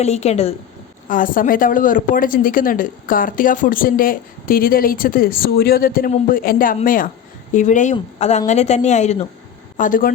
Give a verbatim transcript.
തെളിയിക്കേണ്ടത്. ആ സമയത്ത് അവൾ വെറുപ്പോടെ ചിന്തിക്കുന്നുണ്ട്, കാർത്തിക ഫുഡ്സിൻ്റെ തിരി തെളിയിച്ചത് സൂര്യോദയത്തിന് മുമ്പ് എൻ്റെ അമ്മയാ. ഇവിടെയും അതങ്ങനെ തന്നെയായിരുന്നു. അതുകൊണ്ട്